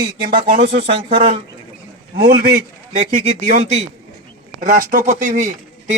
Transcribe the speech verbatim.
किंबा कौनसी संख्यार मूल भी लेखिकी दियंती राष्ट्रपति भी